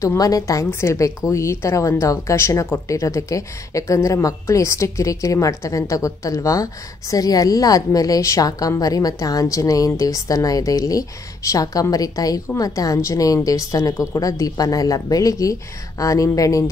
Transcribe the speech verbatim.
ತುಂಬಾ ಥ್ಯಾಂಕ್ಸ್ ಹೇಳಬೇಕು ಈ ಥರ ಒಂದು ಅವಕಾಶನ ಕೊಟ್ಟಿರೋದಕ್ಕೆ. ಯಾಕಂದರೆ ಮಕ್ಕಳು ಎಷ್ಟು ಕಿರಿಕಿರಿ ಮಾಡ್ತವೆ ಅಂತ ಗೊತ್ತಲ್ವಾ. ಸರಿ, ಅಲ್ಲ ಆದಮೇಲೆ ಶಾಕಾಂಬರಿ ಮತ್ತು ಆಂಜನೇಯನ ದೇವಸ್ಥಾನ ಇದೆ. ಇಲ್ಲಿ ಶಾಕಾಂಬರಿ ತಾಯಿಗೂ ಮತ್ತು ಆಂಜನೇಯನ ದೇವಸ್ಥಾನಕ್ಕೂ ಕೂಡ ದೀಪನ ಎಲ್ಲ ಬೆಳಗಿ ನಿಂಬೆಹಣ್ಣಿನ